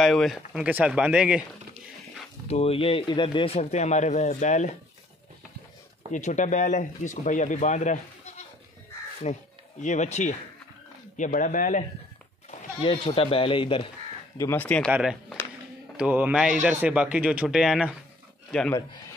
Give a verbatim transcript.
आए हुए उनके साथ बांधेंगे। तो ये इधर देख सकते हैं हमारे बैल, ये छोटा बैल है जिसको भाई अभी बांध रहा है, नहीं ये वच्छी है, ये बड़ा बैल है, ये छोटा बैल है इधर जो मस्तियाँ कर रहा है। तो मैं इधर से बाकी जो छोटे हैं ना जानवर